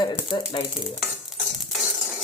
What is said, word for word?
എടുത്ത് ഡൈസ് ചെയ്യുക.